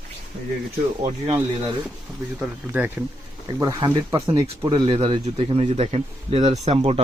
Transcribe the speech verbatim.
এই যে কিছু অরিজিনাল লেদারের, আপনি জুতাটা একটু দেখেন, একবার হান্ড্রেড পার্সেন্ট এক্সপোর্টের লেদারের জুতো। এখানে যে দেখেন লেদারের স্যাম্পলটা